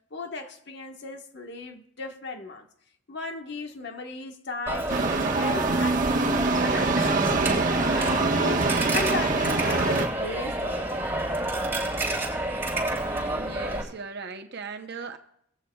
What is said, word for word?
Both experiences leave different marks. One gives memories tied to events and and the other is. Yes, you are right. And uh,